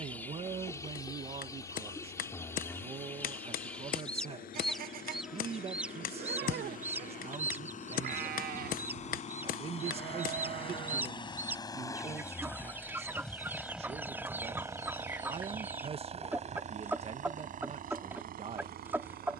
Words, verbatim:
a word when you are reproached. For, as the proverb says, he that keeps silence is out of danger. And in this case particularly, you ought to practice it. Short of today, I am persuaded he intended that Blackstone to die.